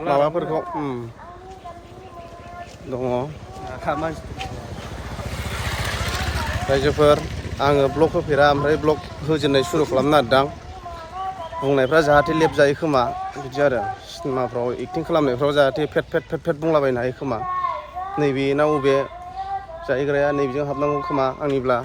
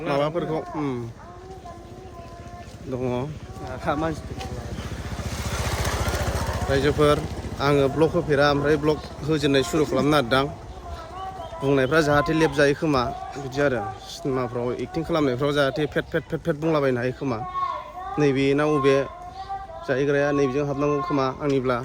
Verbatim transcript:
माबाफोरखौ दङ रायजोफोर आङो ब्लग होफेरा ओमफ्राय ब्लग होजेननाय सुरु खालामनो नागिरदों बुंनायफ्रा जाहाथे लेप जायो खोमा बिदि आरो सिनेमाफ्राव एक्टिं खालामनायफ्राव जाहाथे फेट फेट फेट फेट बुंलाबायनो हायो खोमा नैबे ना बबे जायग्राया नैबेजों हाबनांगौ खोमा आंनिब्ला